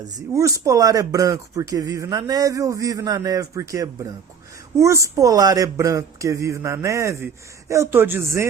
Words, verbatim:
O urso polar é branco porque vive na neve ou vive na neve porque é branco? O urso polar é branco porque vive na neve? Eu estou dizendo